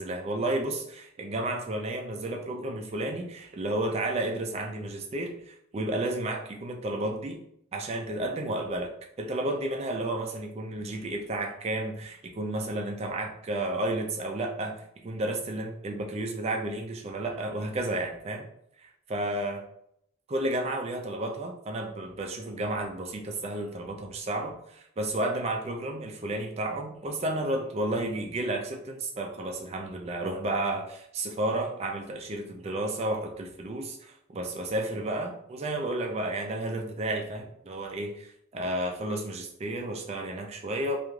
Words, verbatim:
منزلاه والله. بص، الجامعه الفلانيه منزله بروجرام الفلاني اللي هو تعالى ادرس عندي ماجستير، ويبقى لازم معاك يكون الطلبات دي عشان تتقدم واقبلك. الطلبات دي منها اللي هو مثلا يكون الجي بي اي بتاعك كام، يكون مثلا انت معاك ايلتس او لا، يكون درست ال- البكالوريوس بتاعك بالانجلش ولا لا، وهكذا يعني، فاهم؟ فكل جامعه وليها طلباتها. فانا ب- بشوف الجامعه البسيطه السهله اللي طلباتها مش صعبه، بس واقدم على البروجرام الفلاني بتاعهم واستنى الرد. والله يجي جه الاكسبتنس، طب خلاص الحمد لله، اروح بقى السفاره اعمل تاشيره الدراسه واحط الفلوس وبس واسافر بقى. وزي ما بقول لك بقى، يعني ده الهدف بتاعي، فاهم؟ اللي هو ايه، آه، اخلص ماجستير واشتغل هناك شويه